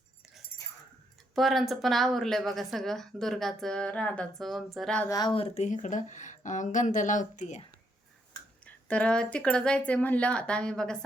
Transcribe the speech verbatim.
पोरांचं पण आवरलंय बघा सगळं. दुर्गाचं, राधाचं, आमचं राधा आवरते इकडं गंध लावती. तर तिकडं जायचंय म्हणलं. आता आम्ही बघा